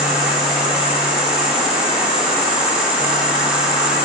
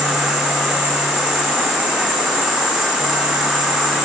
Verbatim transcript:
(no speech)